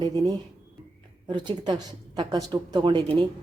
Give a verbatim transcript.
ಇದ್ದೀನಿ ರುಚಿಗೆ ತಕ್ಕ ತಕ್ಕಷ್ಟು ಉಪ್ಪು ತೊಗೊಂಡಿದ್ದೀನಿ.